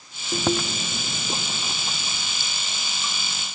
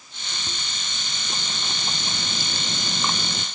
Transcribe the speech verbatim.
(no speech)